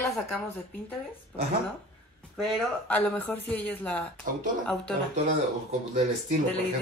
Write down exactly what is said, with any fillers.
La sacamos de Pinterest, ¿por qué no? Pero a lo mejor sí ella es la autora, autora. autora de, del estilo, del por ejemplo.